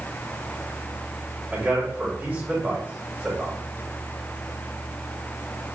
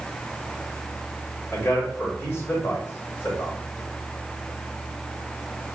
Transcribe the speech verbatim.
"I've got it for a piece of advice," said Bob.